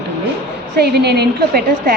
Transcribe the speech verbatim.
ఉంటుంది. సో ఇవి నేను ఇంట్లో పెట్టేస్తే